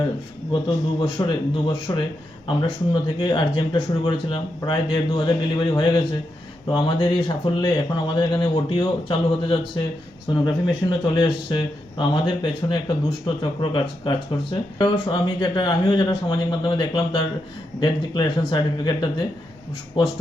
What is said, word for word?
গত দু বছরে দু বছরে আমরা শূন্য থেকে আরজিএমটা শুরু করেছিলাম, প্রায় দেড় দু হাজার ডেলিভারি হয়ে গেছে। তো আমাদের এই সাফল্যে এখন আমাদের এখানে ওটিও চালু হতে যাচ্ছে, সোনোগ্রাফি মেশিনও চলে এসছে। তো আমাদের পেছনে একটা দুষ্ট চক্র কাজ কাজ করছে। আমি যেটা আমিও যেটা সামাজিক মাধ্যমে দেখলাম তার ডেথ ডিক্লারেশন সার্টিফিকেটটাতে স্পষ্ট